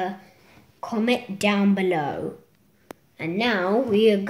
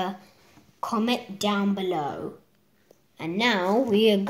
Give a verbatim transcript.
comment down below. And now we are